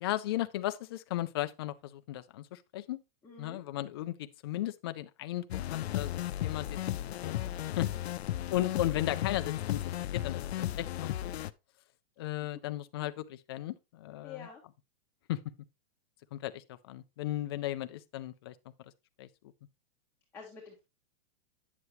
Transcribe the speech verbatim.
Ja, also je nachdem, was es ist, kann man vielleicht mal noch versuchen, das anzusprechen, ne? Mhm. Wenn man irgendwie zumindest mal den Eindruck hat, da sitzt jemand, den es interessiert. Und und wenn da keiner sitzt, den es interessiert, dann ist es erst recht noch Äh, dann muss man halt wirklich rennen. Äh, Ja. ja. Es kommt halt echt drauf an. Wenn wenn da jemand ist, dann vielleicht noch mal das Gespräch suchen. Also, mit dem